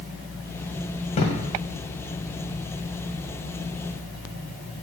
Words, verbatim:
(no speech)